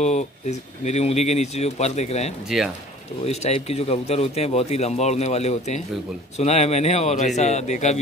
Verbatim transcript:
तो इस मेरी उंगली के नीचे जो पर दिख रहे हैं, जी हाँ, तो इस टाइप के जो कबूतर होते हैं बहुत ही लंबा उड़ने वाले होते हैं। बिल्कुल सुना है मैंने और ऐसा देखा भी।